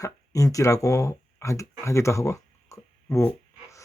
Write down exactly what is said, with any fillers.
인기라고 하기, 하기도 하고 뭐